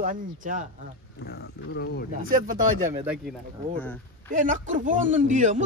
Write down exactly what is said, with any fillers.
Anca. Set foto aja me dakina. Eh nakkur phone dia.